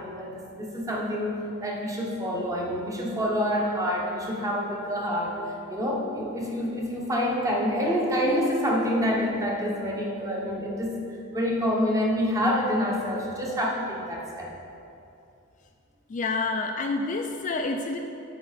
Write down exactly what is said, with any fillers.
This, this is something that we should follow. I mean, we should follow our heart. We should have a bigger heart. You know, if you if you find kind and kindness is something that that is very uh, I mean, it is very common and we have it in ourselves. You just have to take that step. Yeah, and this uh, incident